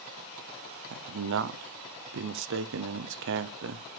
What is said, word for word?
Do not be mistaken in its character.